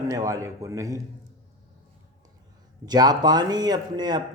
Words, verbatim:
करने वाले को नहीं। जापानी अपने